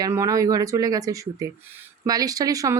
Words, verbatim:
আর মনা ওই ঘরে চলে গেছে শুতে। বালিশ টালিশ সমস্ত